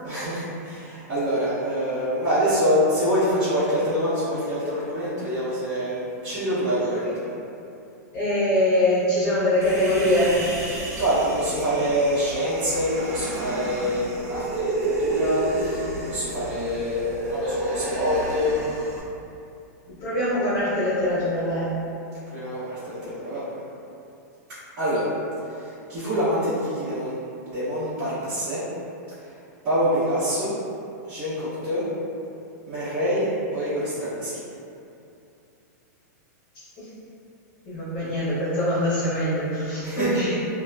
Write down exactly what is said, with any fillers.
Allora, eh, ma adesso se vuoi ti faccio qualche altra domanda su qualche altro argomento, vediamo se ci io tu l'argomento. E ci sono delle categorie? Guarda, posso fare scienze, posso fare arte e letteratura, posso fare, non lo so, sport. Proviamo con arte e letteratura, dai. Proviamo con arte e letteratura, vabbè. Allora, chi fu l'amante di de Montparnasse? Pablo Picasso, Jean Cocteau, Man Ray o Igor Stravinsky? Non va niente, pensavo andasse meglio.